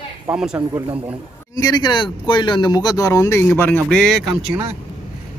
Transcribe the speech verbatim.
பாம்பன் சாமி கோயில் தான் போகணும். இங்கே இருக்கிற கோயில் வந்து முகத்வாரம் வந்து இங்கே பாருங்கள், அப்படியே காமிச்சிங்கன்னா